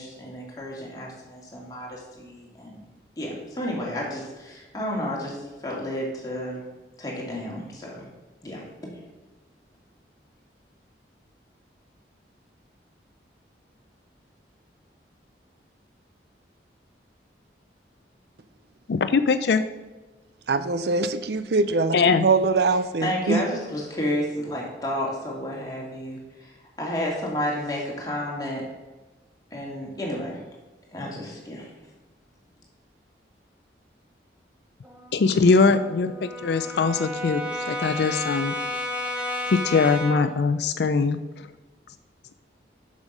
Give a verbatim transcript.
and encouraging abstinence and modesty. And yeah, so anyway, I just, I don't know, I just felt led to take it down. So yeah. Cute picture. I was gonna say it's a cute picture. I like the whole little outfit. Thank you. I just was curious, like thoughts or what have you. I had somebody make a comment, and anyway, I just yeah. Keisha, your your picture is also cute. Like I just um P T R'd my uh, screen.